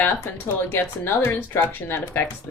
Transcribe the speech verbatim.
until it gets another instruction that affects the